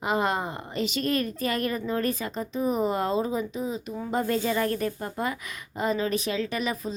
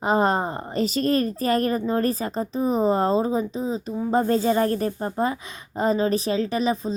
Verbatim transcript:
ಯಶಿಗೆ ಈ ರೀತಿ ಆಗಿರೋದು ನೋಡಿ ಸಖತ್ತು ಅವ್ರಿಗಂತೂ ತುಂಬ ಬೇಜಾರಾಗಿದೆ ಪಾಪ. ನೋಡಿ ಶರ್ಟೆಲ್ಲ ಫುಲ್